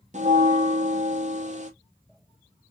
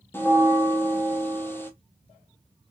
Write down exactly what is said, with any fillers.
(no speech)